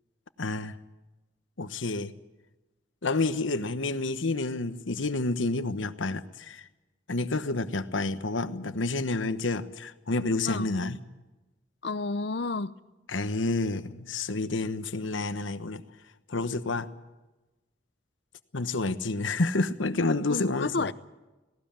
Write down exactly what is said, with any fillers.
อ่าโอเคแล้วมีที่อื่นไหมมีมีที่หนึ่งอีกที่หนึ่งจริงที่ผมอยากไปนะอันนี้ก็คือแบบอยากไปเพราะว่าแบบไม่ใช่แนวแอดเวนเจอร์ผมอยากไปดูแสงเหนือ อ่าอ๋อเออสวีเดนฟินแลนด์อะไรพวกเนี้ยเพราะรู้สึกว่ามันสวยจริงมันก็มันรู้สึกอืมว่ามันสวย ก็สวย